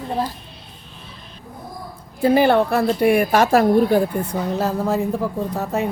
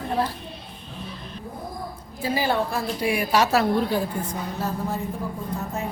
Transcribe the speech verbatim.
திண்ணையில் உட்காந்துட்டு தாத்தா அங்கே ஊருக்கு அதை பேசுவாங்கள்ல, அந்த மாதிரி இந்த பக்கம் ஒரு தாத்தா